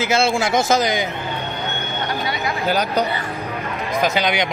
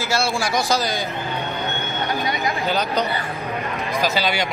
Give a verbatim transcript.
¿Explicar alguna cosa de, del acto? Estás en la vía.